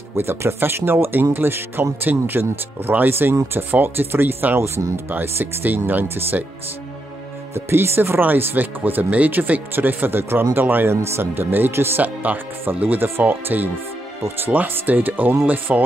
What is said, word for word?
with a professional English contingent rising to forty-three thousand by sixteen ninety-six. The Peace of Ryswick was a major victory for the Grand Alliance and a major setback for Louis the fourteenth, but lasted only four